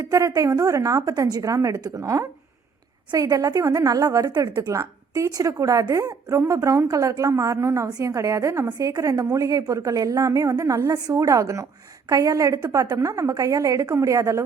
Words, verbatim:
சித்திரத்தை வந்து ஒரு நாற்பத்தஞ்சு கிராம் எடுத்துக்கணும். ஸோ இது எல்லாத்தையும் வந்து நல்லா வறுத்து எடுத்துக்கலாம். தீச்சிடக்கூடாது, ரொம்ப ப்ரௌன் கலருக்குலாம் மாறணும்னு அவசியம் கிடையாது. நம்ம சேர்க்குற இந்த மூலிகை பொருட்கள் எல்லாமே வந்து நல்லா சூடாகணும். கையால் எடுத்து பார்த்தோம்னா நம்ம கையால் எடுக்க முடியாத அளவு